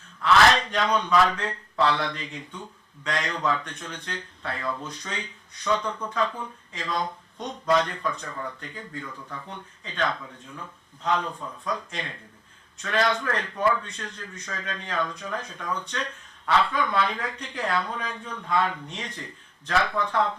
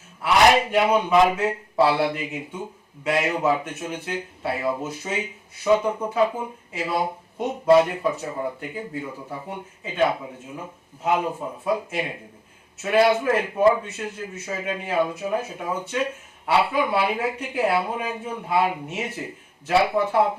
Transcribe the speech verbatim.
আয় যেমন বাড়বে পাল্লা দিয়ে কিন্তু ব্যয়ও বাড়তে চলেছে, তাই অবশ্যই সতর্ক থাকুন এবং খুব বাজে খরচা করার থেকে বিরত থাকুন, এটা আপনাদের জন্য ভালো ফলাফল এনে দেবে। চলে আসবো এরপর বিশেষ যে বিষয়টা নিয়ে আলোচনায়, সেটা হচ্ছে আপনার মানি ব্যাগ থেকে এমন একজন ধার নিয়েছে যার কথা